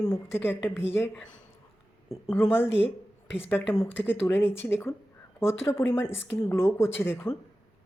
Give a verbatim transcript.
মুখ থেকে একটা ভিজে রুমাল দিয়ে ফেস প্যাকটা মুখ থেকে তুলে নিচ্ছি। দেখুন কতটা পরিমাণ স্কিন গ্লো করছে। দেখুন